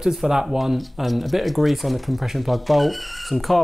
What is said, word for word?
For that one, and a bit of grease on the compression plug bolt, some carb